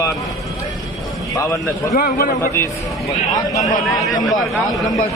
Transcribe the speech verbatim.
બાવન ને છોતેર